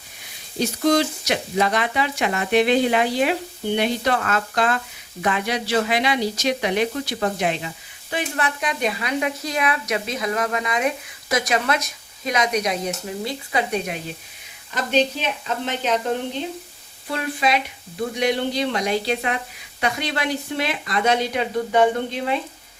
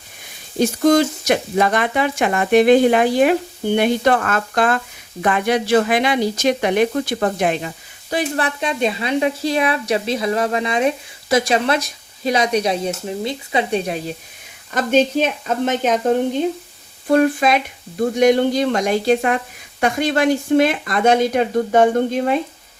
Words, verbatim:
इसको च, लगातार चलाते हुए हिलाइए, नहीं तो आपका गाजर जो है ना नीचे तले को चिपक जाएगा। तो इस बात का ध्यान रखिए, आप जब भी हलवा बना रहे तो चम्मच हिलाते जाइए, इसमें मिक्स करते जाइए। अब देखिए, अब मैं क्या करूँगी, फुल फैट दूध ले लूँगी मलाई के साथ, तकरीबन इसमें आधा लीटर दूध डाल दूँगी मैं।